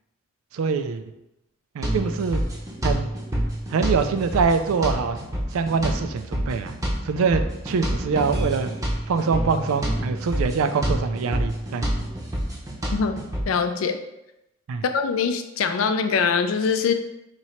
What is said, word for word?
所以，嗯，并不是很很有心的在做啊相关的事情准备啦，纯粹去只是要为了放松放松，呃，疏解一下工作上的压力，这样。嗯，了解。刚刚你讲到那个，就是是